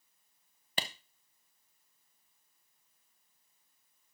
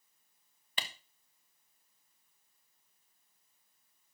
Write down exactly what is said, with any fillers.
(no speech)